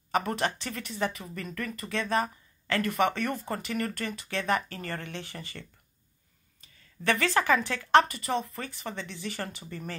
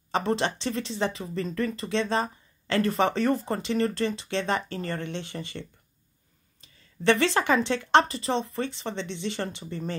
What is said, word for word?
about activities that you've been doing together and you've, you've continued doing together in your relationship. The visa can take up to twelve weeks for the decision to be made.